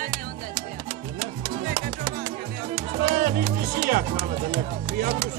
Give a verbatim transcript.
Nici și ea, prietul